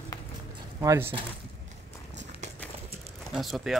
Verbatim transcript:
Why does that? That's what the